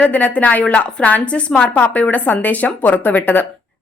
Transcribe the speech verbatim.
ദിനത്തിനായുള്ള Francis മാർപ്പാപ്പയുടെ സന്ദേശം പുറത്തുവിട്ടത്.